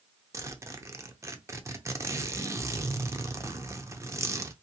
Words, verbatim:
(no speech)